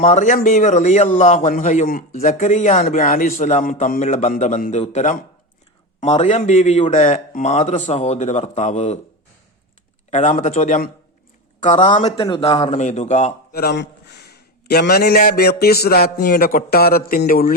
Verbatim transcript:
മറിയം ബീവി റളിയല്ലാഹു അൻഹയും സക്കരിയ നബി അലൈഹിസ്സലാമും തമ്മിലുള്ള ബന്ധമെന്ത്? ഉത്തരം, മറിയം ബീവിയുടെ മാതൃ സഹോദര ഭർത്താവ്. ഏഴാമത്തെ ചോദ്യം, കറാമത്തിന്റെ ഉദാഹരണം എഴുതുക. ഉത്തരം, യമനിലെ ബിൽഖീസ് രാജ്ഞിയുടെ കൊട്ടാരത്തിന്റെ ഉള്ളിൽ